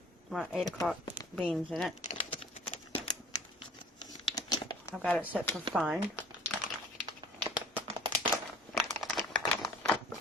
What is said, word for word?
my eight o'clock beans in it. I've got it set for fine.